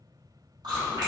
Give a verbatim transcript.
(no speech)